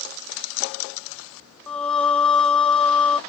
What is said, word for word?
(no speech)